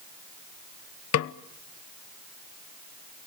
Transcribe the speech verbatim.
(no speech)